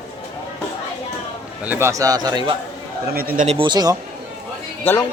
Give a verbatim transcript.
Palibasa sa sariwa. Pero may tinda ni Busing, oh. Galong